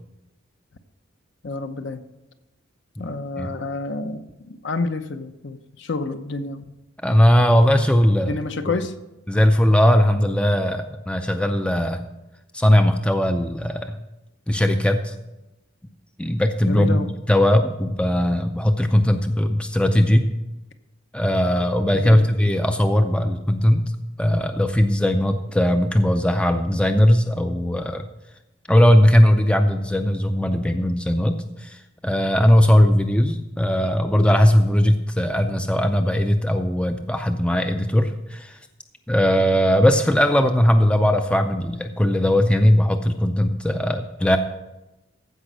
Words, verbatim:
يا رب دايما. آه، عامل ايه في في الشغل والدنيا؟ انا والله شغل الدنيا ماشيه كويس؟ زي الفل. اه الحمد لله. انا شغال آه، صانع محتوى ل- آه، لشركات. بكتب جميل لهم أوي. محتوى وبحط الكونتنت ب- باستراتيجي. آه، وبعد كده جميل. ببتدي اصور بقى الكونتنت. آه، لو في ديزاينات آه، ممكن بوزعها على الديزاينرز او آه، او لو المكان اوريدي عنده ديزاينرز هم اللي بيعملوا ديزاينات. آه، انا بصور الفيديوز. آه، وبرضه على حسب البروجكت، آه، انا سواء انا بايديت او بيبقى حد معايا اديتور. آه، بس في الاغلب انا الحمد لله بعرف اعمل كل دوت، يعني بحط الكونتنت.